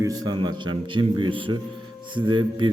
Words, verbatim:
büyüsünü anlatacağım. Cin büyüsü size bir